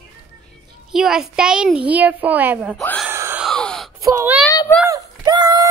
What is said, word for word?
You are staying here forever. Forever?